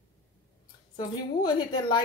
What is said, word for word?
So if you would hit that like